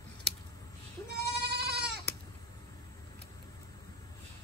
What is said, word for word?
(no speech)